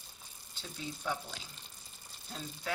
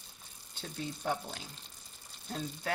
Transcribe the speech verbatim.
to be bubbling. And that